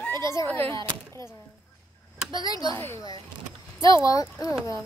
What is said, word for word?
It doesn't really okay. matter. It doesn't really matter. But then it goes everywhere. No, it won't. Oh, God.